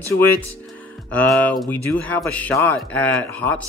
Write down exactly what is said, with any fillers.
To it, uh, we do have a shot at hot